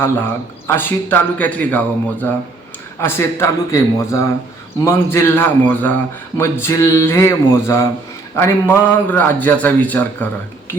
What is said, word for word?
लाग अशी तालुक्यातली गावं मोजा, असे तालुके मोजा, मग जिल्हा मोजा, मग जिल्हे मोजा आणि मग राज्याचा विचार करा की